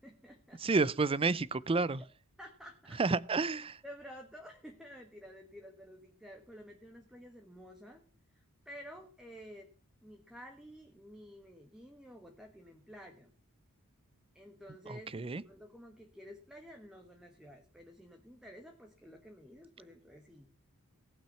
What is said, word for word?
Sí, después de México, claro. De pronto, mentiras, mentiras, pero sí, claro, Colombia tiene unas playas hermosas, pero eh, ni Cali, ni Medellín, ni Bogotá tienen playa. Entonces, Ok. si de pronto como que quieres playa, no son las ciudades, pero si no te interesa, pues qué es lo que me dices, pues entonces sí.